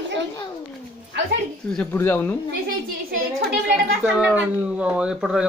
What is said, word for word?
तू से पुड़ जाउनु से से छोटे प्लेट का सामने एपट